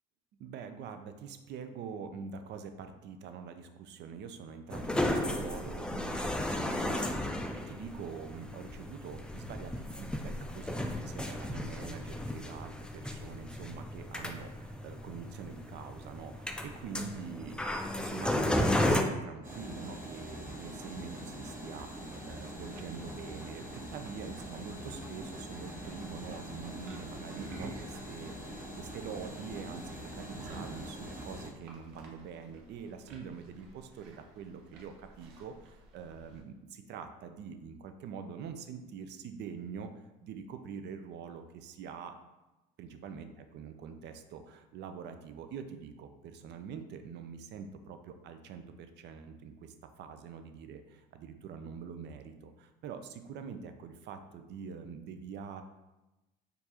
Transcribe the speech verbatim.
Beh, guarda, ti spiego mh, da cosa è partita, no, la discussione. Io sono entrato in questo mondo, ti dico, ho ricevuto svariati feedback positivi, da persone, insomma, che hanno eh, cognizione di causa, no? E quindi tranquillo che il segmento si stia eh, svolgendo bene. Tuttavia, insomma, molto spesso sono dicono magari un po' queste queste lodi e anzi focalizzarmi sulle cose che non vanno bene, e la sindrome dell'impostore, da quello che io ho capito, ehm, si tratta di in qualche modo non sentirsi degno di ricoprire il ruolo che si ha principalmente, ecco, in un contesto lavorativo. Io ti dico, personalmente non mi sento proprio al cento per cento in questa fase, no, di dire addirittura non me lo merito, però sicuramente, ecco, il fatto di ehm, deviare